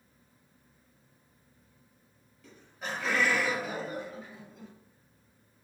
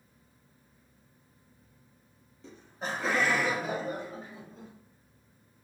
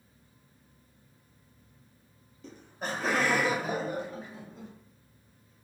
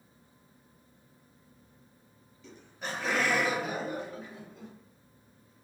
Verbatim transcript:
(no speech)